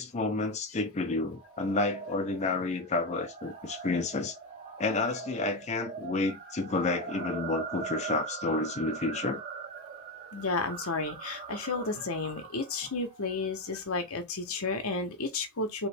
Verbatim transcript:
moments stick with you, unlike ordinary travel exper- experiences. And honestly, I can't wait to collect even more culture shock stories in the future. Yeah, I'm sorry. I feel the same. Each new place is like a teacher, and each culture